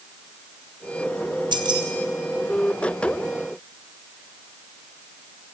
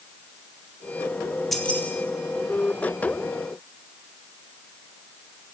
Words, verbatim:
(no speech)